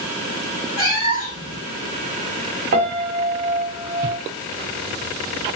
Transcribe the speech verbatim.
(no speech)